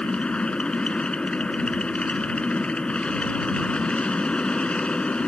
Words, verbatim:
(no speech)